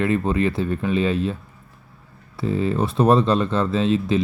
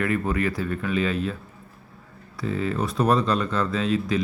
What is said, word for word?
ਜਿਹੜੀ ਬੋਰੀ ਇੱਥੇ ਵਿਕਣ ਲਈ ਆਈ ਆ। ਤੇ ਉਸ ਤੋਂ ਬਾਅਦ ਗੱਲ ਕਰਦੇ ਹਾਂ ਜੀ ਦਿੱਲੀ